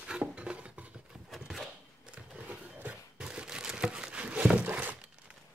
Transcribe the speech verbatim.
(no speech)